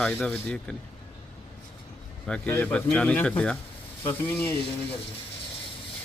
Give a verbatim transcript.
ਅੱਜ ਦਾ ਵਧੀਆ ਕਰੀ ਬਾਕੀ ਜੇ ਬੱਚਾ ਨਹੀਂ ਛੱਡਿਆ ਪਸਮੀ ਨਹੀਂ ਹੈ ਜਿਹਦੇ ਕਰਕੇ